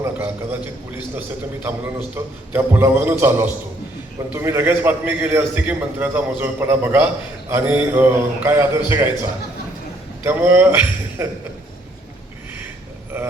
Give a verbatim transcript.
नका, कदाचित पोलीस नसते तर मी थांबलो नसतो, त्या पुलावरूनच आलो असतो. पण तुम्ही लगेच बातमी केली असती की मंत्र्याचा मजूरपणा बघा आणि काय आदर्श घ्यायचा. त्यामुळं